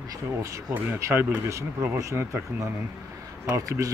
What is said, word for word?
İşte Ofspor yine çay bölgesinin profesyonel takımlarının artı bizim